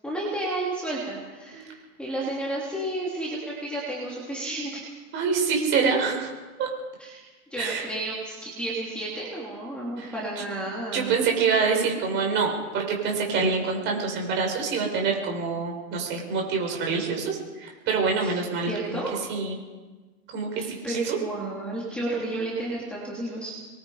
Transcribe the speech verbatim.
una idea ahí suelta. Y la señora, sí, sí, yo creo que ya tengo suficiente. Ay, sí, será. Yo no creo, pues, diecisiete, no, no, para Yo nada. pensé que iba a decir como no, porque pensé que alguien con tantos embarazos iba a tener como, no sé, motivos religiosos. Pero bueno, menos mal, como que ¿Cierto? sí, como que sí Pero es pasó. igual, qué horrible tener tantos hijos.